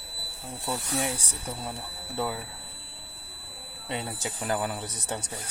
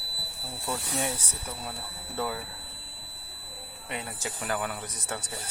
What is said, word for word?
Ang fault niya is itong ano, door. Ay, nag-check muna ako ng resistance guys.